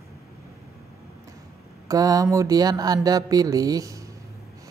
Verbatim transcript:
Kemudian Anda pilih